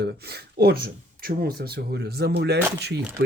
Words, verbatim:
Отже, чому це все говорю? Замовляйте чаї.